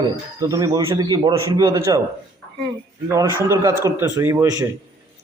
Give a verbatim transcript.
তো তুমি ভবিষ্যতে কি বড় শিল্পী হতে চাও? হ্যাঁ। তুমি অনেক সুন্দর কাজ করতেছো এই বয়সে।